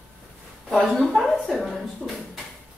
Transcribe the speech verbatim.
Pode não parecer, mas é mistura.